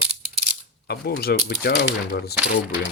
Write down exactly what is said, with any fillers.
Або вже витягуємо, зараз спробуємо.